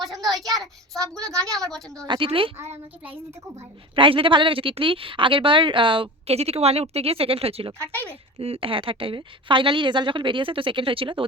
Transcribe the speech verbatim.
পছন্দ হয়েছে আর সবগুলো গানই আমার পছন্দ হয়েছে। আর তিতলি? আর আমাকে প্রাইজ নিতে খুব ভালো লাগে। প্রাইজ নিতে ভালো লেগেছে। তিতলি আগেরবার কেজি থেকে ওয়ানে উঠতে গিয়ে সেকেন্ড হয়েছিল। থার্ড টাইমে? হ্যাঁ থার্ড টাইমে। ফাইনালি রেজাল্ট যখন বেরিয়েছে তো সেকেন্ড হয়েছিল। তো